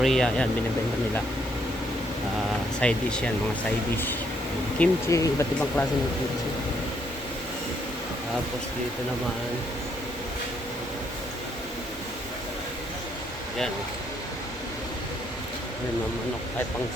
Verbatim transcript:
Korea, yan, binibenta nila. Uh, side dish yan, mga side dish. Kimchi, iba't ibang klase ng kimchi. Tapos dito naman, yan. Yan, mamanok ay pang